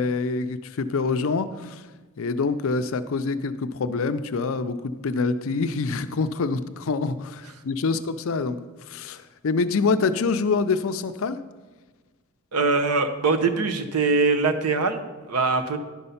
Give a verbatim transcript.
et que tu fais peur aux gens. Et donc, euh, ça a causé quelques problèmes, tu vois, beaucoup de pénaltys contre notre camp, des choses comme ça. Donc. Et mais dis-moi, tu as toujours joué en défense centrale? Euh, bah, au début, j'étais latéral, bah, un peu